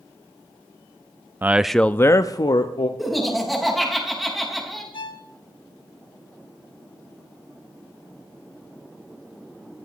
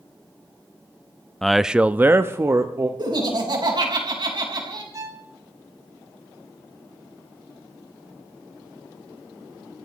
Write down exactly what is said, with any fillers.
I shall therefore... Or-